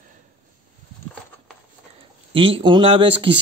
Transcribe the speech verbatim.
Y una vez que